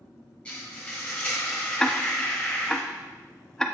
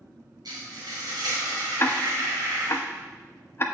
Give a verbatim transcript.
(no speech)